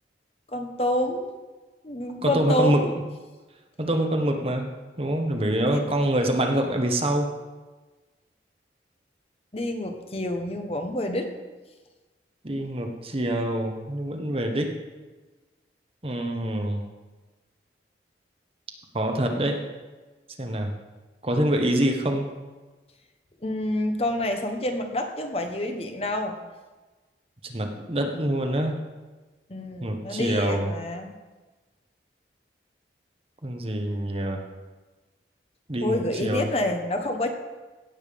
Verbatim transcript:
Con tôm. Con Con tôm hay con mực? tôm. Con tôm hay con mực mà, đúng không? Bởi vì nó Đi, cong người xong bắn ngược lại về sau. đi ngược chiều nhưng vẫn về đích. Đi ngược chiều nhưng vẫn về đích. Ừm, khó thật đấy. Xem nào, có thêm gợi ý gì không? Ừm, con này sống trên mặt đất chứ không phải dưới biển đâu. Trên mặt đất luôn á? Ừm, Ngược nó đi chiều. vậy mà. Con gì nhỉ? Đi Thôi ngược gợi ý tiếp chiều. này, nó không có